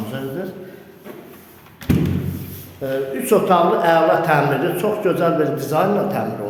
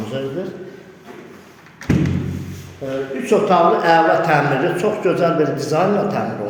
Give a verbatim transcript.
üç otaqlı əla təmirli, çox gözəl bir dizaynla təmir olunur.